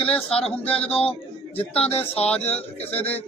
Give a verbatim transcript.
sir ਹੁੰਦੇ ਆ ਜਦੋਂ ਜਿੱਤਾਂ ਦੇ ਸਾਜ਼ ਕਿਸੇ ਦੇ